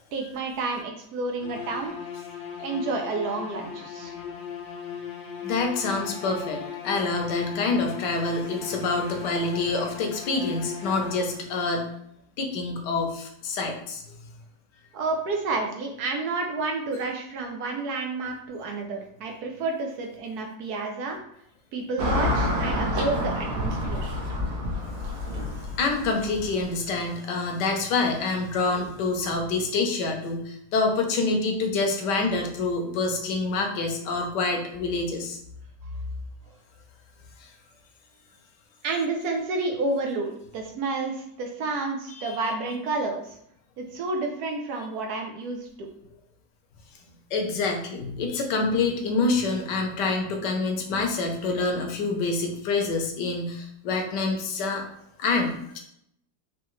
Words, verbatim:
take my time exploring a town, enjoy a long lunches. That sounds perfect. I love that kind of travel. It's about the quality of the experience, not just a ticking of sites. Uh, precisely, I'm not one to rush from one landmark to another. I prefer to sit in a piazza, people watch, and absorb the atmosphere. I'm completely understand. Uh, that's why I'm drawn to Southeast Asia too. The opportunity to just wander through bustling markets or quiet villages. And the sensory overload, the smells, the sounds, the vibrant colors. It's so different from what I'm used to. Exactly. It's a complete immersion. I'm trying to convince myself to learn a few basic phrases in Vietnamese uh, and